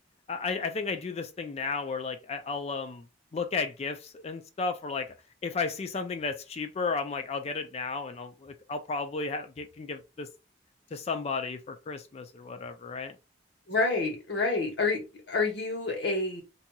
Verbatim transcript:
I I think I do this thing now where, like, I I'll, um, look at gifts and stuff, or, like, if I see something that's cheaper, I'm like, "I'll get it now, and I'll, like, I'll probably have get can give this to somebody for Christmas or whatever," right? Right, right. Are y are you a